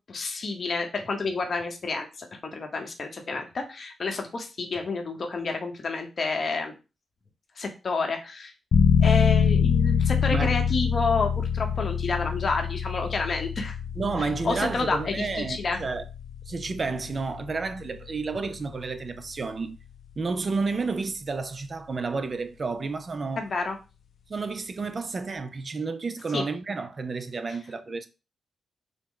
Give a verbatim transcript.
possibile, per quanto mi riguarda la mia esperienza per quanto riguarda la mia esperienza ovviamente, non è stato possibile, quindi ho dovuto cambiare completamente settore. Ehm, il settore Ma creativo purtroppo non ti dà da mangiare, diciamolo chiaramente. No, ma in O se te generale lo dà secondo è me, difficile. cioè, se ci pensi, no, veramente le- i lavori che sono collegati alle passioni non sono nemmeno visti dalla società come lavori veri e propri, ma È sono, vero. sono visti come passatempi, cioè non riescono Sì. nemmeno a prendere seriamente la propria